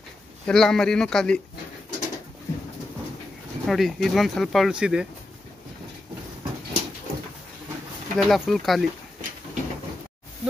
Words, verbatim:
ಎಲ್ಲ ಮರಿನೂ ಖಾಲಿ ನೋಡಿ. ಇಲ್ಲೊಂದು ಸ್ವಲ್ಪ ಉಳಿಸಿದೆ, ಇದೆಲ್ಲ ಫುಲ್ ಖಾಲಿ.